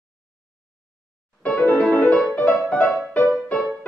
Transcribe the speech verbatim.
(no speech)